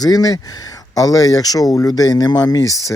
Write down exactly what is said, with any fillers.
Але якщо у людей нема місця